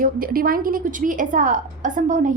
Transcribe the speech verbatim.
divine के लिए कुछ भी ऐसा असंभव नहीं